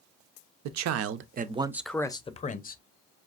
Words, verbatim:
The child at once caressed the prince.